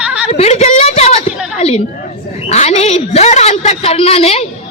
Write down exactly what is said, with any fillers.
बीड जिल्ह्याच्या वतीनं घालीन आणि जड अंतकरणाने